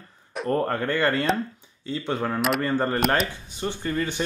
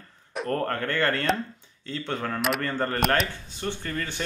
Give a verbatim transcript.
o agregarían. Y pues bueno, no olviden darle like, suscribirse.